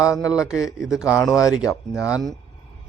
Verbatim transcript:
ഭാഗങ്ങളിലൊക്കെ ഇത് കാണുമായിരിക്കാം. ഞാൻ